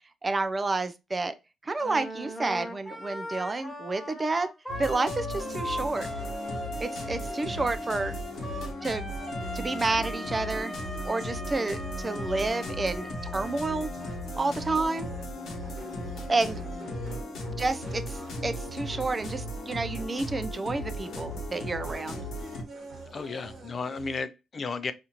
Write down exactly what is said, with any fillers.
And I realized that, kinda like you said, when when dealing with a death, that life is just too short. It's it's too short for to to be mad at each other or just to to live in turmoil all the time. And just it's it's too short and just, you know, you need to enjoy the people that you're around. Oh yeah. No, I I mean it. You know, again.